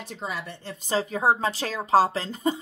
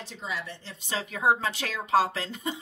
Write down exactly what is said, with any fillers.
to grab it. If so, if you heard my chair popping.